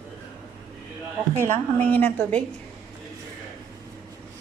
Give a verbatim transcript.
Okay lang, humingi ng tubig.